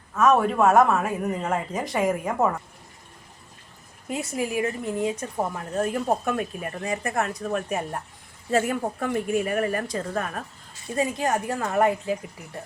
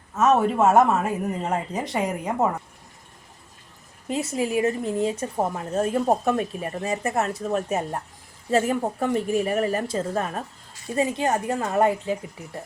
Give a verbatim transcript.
ആ ഒരു വളമാണ് ഇന്ന് നിങ്ങളായിട്ട് ഞാൻ ഷെയർ ചെയ്യാൻ പോകണം. പീസ് ലില്ലിയുടെ ഒരു മിനിയേച്ചർ ഫോമാണിത്. അധികം പൊക്കം വെക്കില്ല കേട്ടോ, നേരത്തെ കാണിച്ചതുപോലത്തെ അല്ല. ഇതധികം പൊക്കം വെക്കില്ല, ഇലകളെല്ലാം ചെറുതാണ്. ഇതെനിക്ക് അധികം നാളായിട്ടില്ല കിട്ടിയിട്ട്.